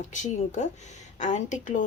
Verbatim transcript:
సాక్షి ఇంకా యాంటిక్లో